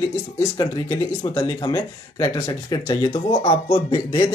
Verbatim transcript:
इस इस कंट्री के लिए इस मुतालिक हमें कैरेक्टर सर्टिफिकेट चाहिए, तो वो आपको दे